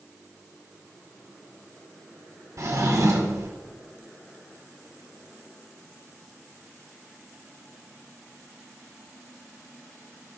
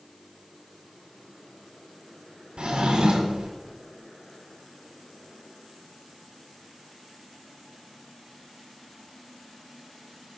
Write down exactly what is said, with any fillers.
(no speech)